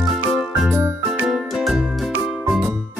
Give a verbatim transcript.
(no speech)